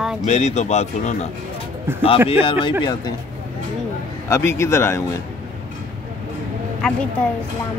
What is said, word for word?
मेरी तो बात सुनो ना, आप ए आर वाई पे आते हैं? अभी किधर आए हुए हैं? अभी तो इस्लाम